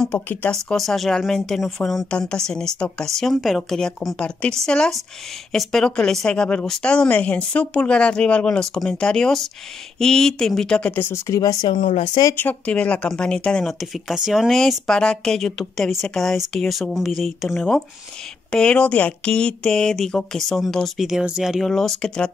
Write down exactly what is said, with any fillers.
Poquitas cosas, realmente no fueron tantas en esta ocasión, pero quería compartírselas. Espero que les haya gustado. Me dejen su pulgar arriba, algo en los comentarios, y te invito a que te suscribas si aún no lo has hecho. Actives la campanita de notificaciones para que YouTube te avise cada vez que yo subo un videito nuevo. Pero de aquí te digo que son dos videos diarios los que trato